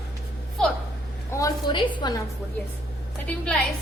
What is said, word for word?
four. All four is one hundred four. Yes. That implies